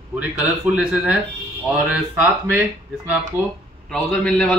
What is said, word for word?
पूरे colourful laces हैं और साथ में इसमें आपको ट्राउजर मिलने वाला